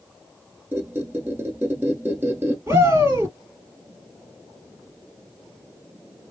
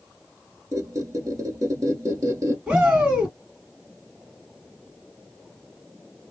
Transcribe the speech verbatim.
Woo!